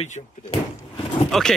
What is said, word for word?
Okay.